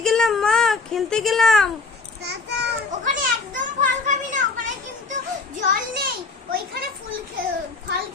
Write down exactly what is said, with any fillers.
গেলাম মা, খেলতে গেলাম। দাদা ওখানে একদম ফল খাবি না, ওখানে কিন্তু জল নেই, ওইখানে ফুল ফল